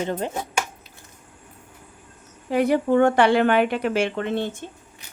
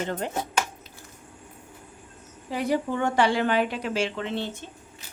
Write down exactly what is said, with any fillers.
বেরোবে। এই যে পুরো তালের মাড়িটাকে বের করে নিয়েছি।